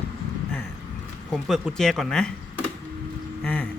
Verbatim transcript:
อ่าผมเปิดกุญแจก่อนนะอ่า